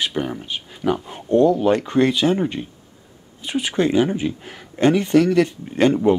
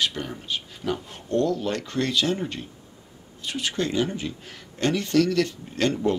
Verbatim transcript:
experiments. Now, all light creates energy. That's what's creating energy. Anything that, and well,